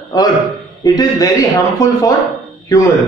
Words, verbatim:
और it is very harmful for human.